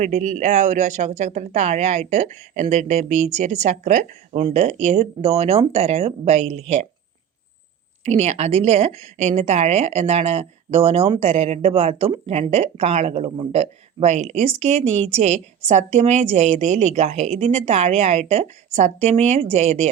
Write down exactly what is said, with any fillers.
middle ഒരു अशोक चक्र ताड़े आയിട്ട് എന്തുണ്ട് ബീജർ ചക്ര ഉണ്ട് ये दोनों तरह बैल है ഇനി അതിൽ ഇനി താഴെ എന്താണ് दोनों तरह രണ്ട് ഭാഗത്തും രണ്ട് കാളകളുമുണ്ട് बैल इसके नीचे सत्यमेव जयते लिखा है ഇതിന് താഴെ ആയിട്ട് സത്യമേവ് ജയതേ